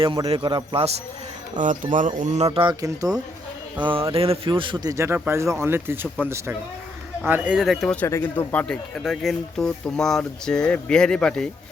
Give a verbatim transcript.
Embroidery করা plus তোমার ওন্নাটা কিন্তু এটা কিন্তু পিওর সুতি, যেটার প্রাইস হলো অনলি তিনশো পঞ্চাশ টাকা। আর এই যে দেখতে পাচ্ছ এটা কিন্তু বাটিক, এটা কিন্তু তোমার যে বিহারি বাটিক